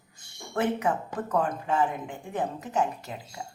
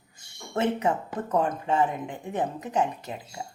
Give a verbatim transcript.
ഒരു cup cornflour ഉണ്ട്. ഇത് നമുക്ക് കലക്കിയെടുക്കാം.